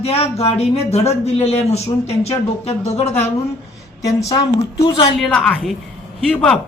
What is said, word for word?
त्या गाडीने धडक दिलेल्या नसून त्यांच्या डोक्यात दगड घालून त्यांचा मृत्यू झालेला आहे। ही बाब